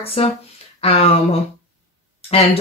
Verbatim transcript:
um, and